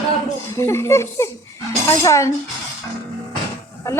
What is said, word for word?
Asan? Ala,